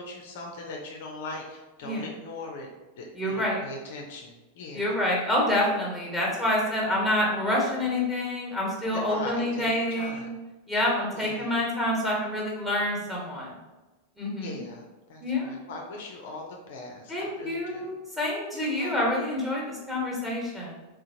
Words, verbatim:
you something that you don't like, don't Yeah. ignore it. D You're you know, right. pay attention. Yeah. You're right. Oh, definitely. That's why I said I'm not rushing anything. I'm still Right, openly take your dating. time. Yep, I'm taking Yeah. my time so I can really learn someone. Mhm. Yeah, that's Yeah. right. Well, I wish you all the best. I Thank really do. you. Same to you. I really enjoyed this conversation.